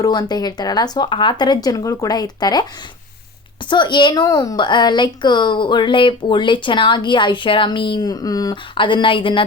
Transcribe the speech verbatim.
ಅಂತ ಹೇಳ್ತಾರಲ್ಲ, ಸೊ ಆ ಥರದ ಜನಗಳು ಕೂಡ ಇರ್ತಾರೆ. ಸೊ ಏನು ಲೈಕ್ ಒಳ್ಳೆ ಒಳ್ಳೆ ಚೆನ್ನಾಗಿ ಐಷಾರಾಮಿ ಅದನ್ನು ಇದನ್ನು